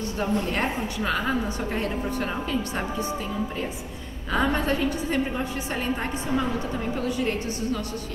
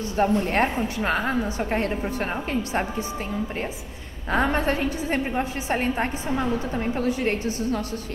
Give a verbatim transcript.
da mulher continuar na sua carreira profissional, que a gente sabe que isso tem um preço, tá? Mas a gente sempre gosta de salientar que isso é uma luta também pelos direitos dos nossos filhos.